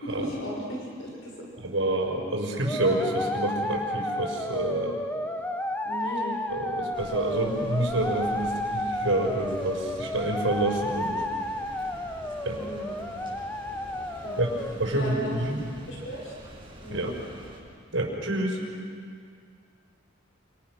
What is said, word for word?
Ja. Ich auch nicht, ehrlich gesagt. Aber also, es gibt ja auch nicht was gemacht wird aktiv, was, äh Ne. äh, was besser also, man muss halt investigativ ja irgendwas sich da einfallen lassen und ja. Ja, war schön mit Ja, Ihnen. ich mich. Ja. Ja, tschüss.